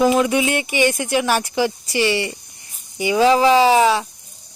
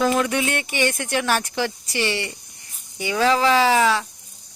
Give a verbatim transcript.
কোমর দুলিয়ে কে এসেছে নাচ করছে। এ বাবা